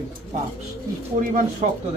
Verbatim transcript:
কি পরিমাণ শক্ত